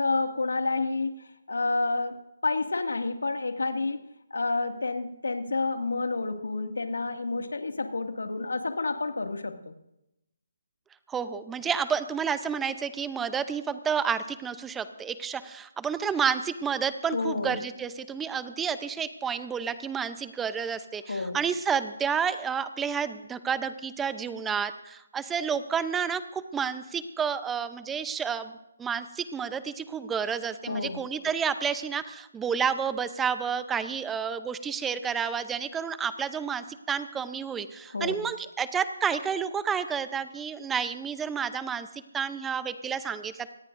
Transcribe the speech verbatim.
अ, कोणालाही अ, पैसा नाही, पण एखादी अ, त्यां त्यांचं मन ओळखून, त्यांना इमोशनली सपोर्ट करून, असं पण आपण करू शकतो. हो, हो. म्हणजे आपण तुम्हाला असं म्हणायचंय, की मदत ही फक्त आर्थिक नसू शकते. एक श आपण म्हणतो ना, मानसिक मदत पण हो, खूप गरजेची असते. तुम्ही अगदी अतिशय एक पॉइंट बोलला, की मानसिक गरज असते हो. आणि सध्या अ, आपल्या ह्या धकाधकीच्या जीवनात असं लोकांना ना खूप मानसिक अ, म्हणजे श अ, मानसिक मदतीची खूप गरज असते. हो, म्हणजे कोणीतरी आपल्याशी ना बोलावं, बसावं, काही अ, गोष्टी शेअर कराव्या, जेणेकरून आपला जो मानसिक ताण कमी होईल. हो, आणि मग याच्यात काही-काही लोकं काय करतात, की नाही मी जर माझा मानसिक ताण ह्या व्यक्तीला सांगितला